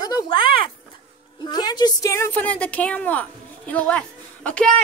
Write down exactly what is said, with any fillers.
To the left. You huh? can't just stand in front of the camera. To the left. Okay.